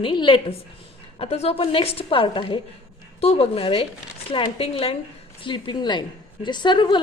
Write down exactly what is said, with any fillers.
आणि लेटस. आता जो आपण नेक्स्ट पार्ट आहे तो बघणार आहे स्लॅन्टिंग लाईन, स्लीपिंग लाईन, म्हणजे सर्व